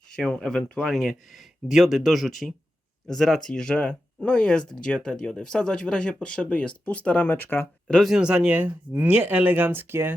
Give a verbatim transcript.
się ewentualnie diody dorzuci, z racji, że no jest gdzie te diody wsadzać w razie potrzeby, jest pusta rameczka. Rozwiązanie nieeleganckie,